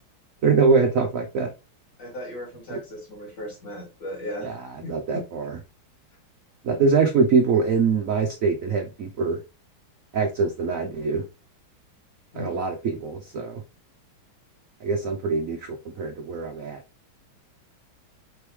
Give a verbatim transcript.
There's no way I talk like that. I thought you were from Texas when we first met, but yeah. Nah, not that far. But there's actually people in my state that have deeper accents than I do. Like a lot of people, so I guess I'm pretty neutral compared to where I'm at.